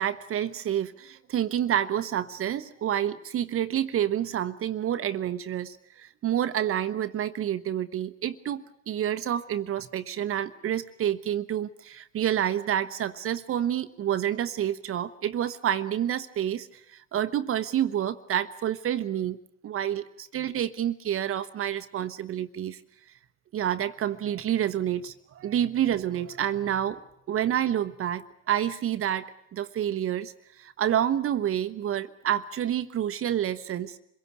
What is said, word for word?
that felt safe, thinking that was success, while secretly craving something more adventurous, more aligned with my creativity. It took years of introspection and risk taking to realize that success for me wasn't a safe job, it was finding the space uh, to pursue work that fulfilled me while still taking care of my responsibilities. Yeah, that completely resonates, deeply resonates. And now, when I look back, I see that the failures along the way were actually crucial lessons